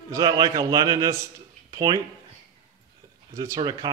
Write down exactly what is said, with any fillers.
Is that like a Leninist point? Is it sort of